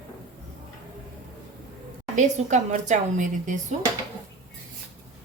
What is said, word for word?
બે સૂકા મરચાં ઉમેરી દેશું.